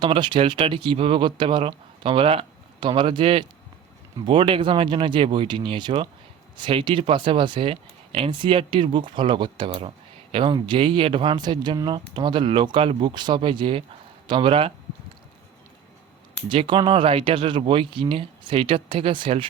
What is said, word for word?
তোমরা self study কীভাবে করতে পারো, তোমরা তোমরা যে বোর্ড এক্সামের জন্য যে বইটি নিয়েছো সেইটির পাশে পাশে এনসিইআরটির বুক ফলো করতে পারো, এবং যেই অ্যাডভান্সের জন্য তোমাদের লোকাল বুক শপে যে তোমরা যে কোনো রাইটারের বই কিনে সেইটার থেকে সেলফ